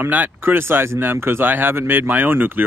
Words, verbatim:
I'm not criticizing them because I haven't made my own nuclear